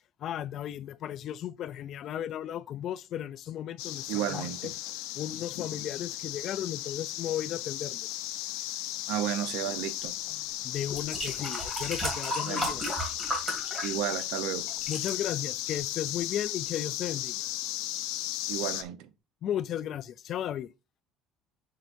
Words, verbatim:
Ah, David, me pareció súper genial haber hablado con vos, pero en este momento igualmente unos familiares que llegaron, entonces me voy a ir a atenderlos. Ah, bueno, Sebas, listo. De una que sí, espero que te vaya muy bien. Igual, hasta luego. Muchas gracias, que estés muy bien y que Dios te bendiga. Igualmente. Muchas gracias. Chao, David.